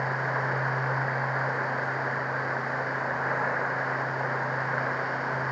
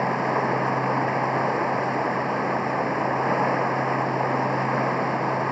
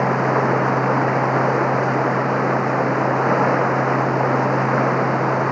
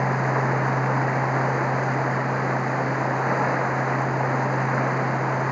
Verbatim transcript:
(no speech)